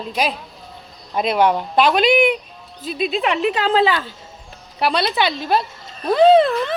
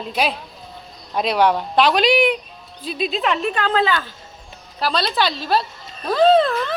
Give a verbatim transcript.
काय अरे वा वा तागोली दीदी चालली कामाला कामाला चालली बघ.